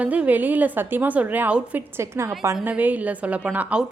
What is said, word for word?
வந்து வெளியில் சத்தியமாக சொல்கிறேன், அவுட்ஃபிட் செக் நாங்கள் பண்ணவே இல்லை. சொல்லப்போனால் அவுட்